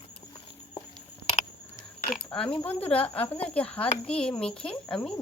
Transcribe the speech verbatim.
তো আমি বন্ধুরা আপনাদেরকে হাত দিয়ে মেখে আমি